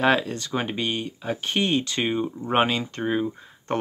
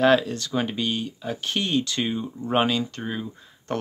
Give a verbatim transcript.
That is going to be a key to running through